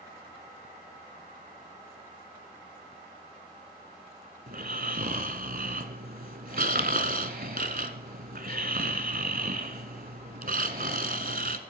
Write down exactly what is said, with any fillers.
(no speech)